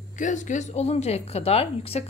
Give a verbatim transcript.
Göz göz oluncaya kadar yüksek